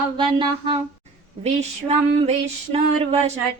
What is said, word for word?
वनः विश्वं विष्णुर्वषट्कारो